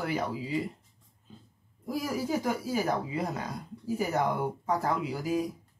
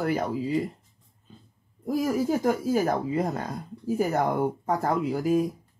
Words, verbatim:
對魷魚，呢呢隻對呢隻魷魚係咪啊？呢隻就八爪魚嗰啲